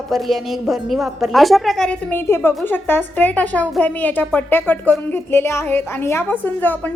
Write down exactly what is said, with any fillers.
वापरली आणि एक भरणी वापरली। अशा प्रकारे तुम्ही इथे बघू शकता स्ट्रेट अशा उभ्या मी याच्या पट्ट्या कट करून घेतलेल्या आहेत आणि यापासून जो आपण